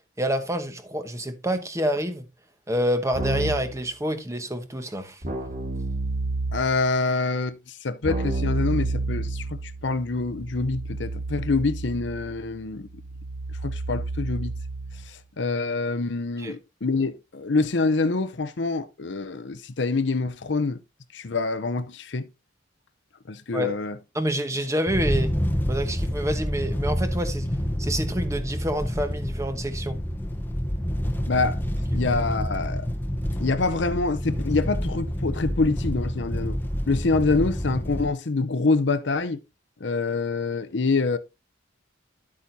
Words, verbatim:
Et à la fin, je, je crois, je sais pas qui arrive euh, par derrière avec les chevaux et qui les sauve tous là. Euh, ça peut être le Seigneur des Anneaux, mais ça peut. Je crois que tu parles du, du Hobbit peut-être. En fait, le Hobbit, il y a une. euh, Je crois que tu parles plutôt du Hobbit. Euh, Ok. mais le Seigneur des Anneaux, franchement, euh, si t'as aimé Game of Thrones, tu vas vraiment kiffer. Parce que. Ouais. euh, Non, mais j'ai j'ai déjà vu et. Faudrait que je kiffe, mais vas-y, mais, mais en fait, ouais, c'est c'est ces trucs de différentes familles, différentes sections. Bah, il y a. Il n'y a pas vraiment. c'est- Il n'y a pas de truc po- très politique dans le Seigneur des Anneaux. Le Seigneur des Anneaux, c'est un condensé de grosses batailles. euh, et, euh,